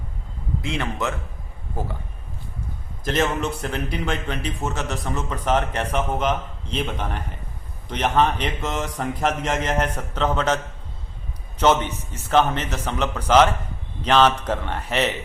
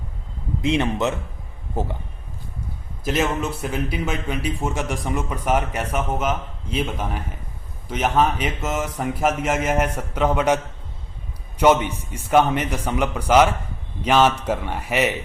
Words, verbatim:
B number होगा। चलिए अब हम लोग सेवनटीन बाई ट्वेंटी फोर का दशमलव प्रसार कैसा होगा ये बताना है। तो यहाँ एक संख्या दिया गया है सत्रह बटा चौबीस, इसका हमें दशमलव प्रसार ज्ञात करना है।